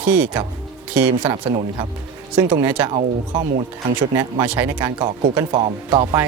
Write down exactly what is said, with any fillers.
ที่กับทีมสนับสนุนครับซึ่งตรงนี้จะเอาข้อมูลทางชุดนี้มาใช้ในการกรอก Google Form ต่อไป